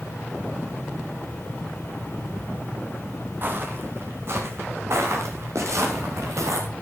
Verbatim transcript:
(no speech)